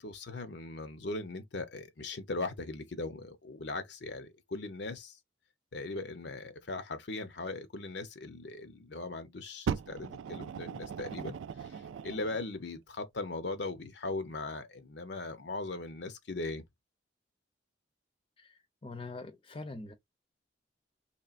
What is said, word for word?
تبُص لها من منظور إن أنت آآ مش أنت لوحدك اللي كده و وبالعكس يعني كل الناس تقريبًا ما فعلًا حرفيًا حوا كل الناس ال اللي هو ما عندوش استعداد يتكلّم قدّام الناس تقريبًا، إلا بقى اللي بيتخطّى الموضوع ده وبيحاول معاه، إنّما معظم الناس كده يعني. وأنا فعلًا